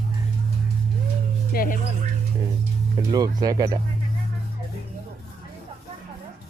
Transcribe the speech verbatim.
เนี่ยเห็นบ่เป็นรูปใส่กระดาษ